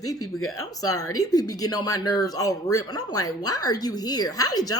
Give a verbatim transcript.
These people get, I'm sorry, these people getting on my nerves all rip. And I'm like, why are you here? How did y'all